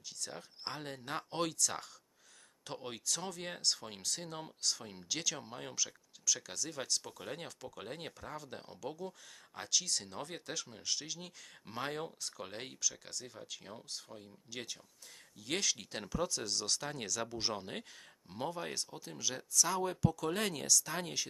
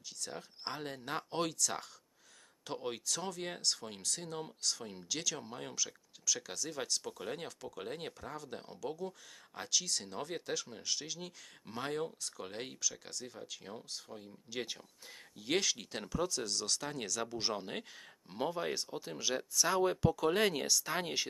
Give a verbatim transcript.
rodzicach, ale na ojcach. To ojcowie swoim synom, swoim dzieciom mają przekazywać z pokolenia w pokolenie prawdę o Bogu, a ci synowie, też mężczyźni, mają z kolei przekazywać ją swoim dzieciom. Jeśli ten proces zostanie zaburzony, mowa jest o tym, że całe pokolenie stanie się